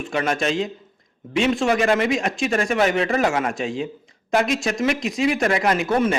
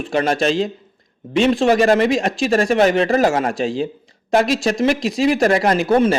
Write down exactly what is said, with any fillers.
करना चाहिए। बीम्स वगैरह में भी अच्छी तरह से वाइब्रेटर लगाना चाहिए ताकि छत में किसी भी तरह का हनीकॉम्ब न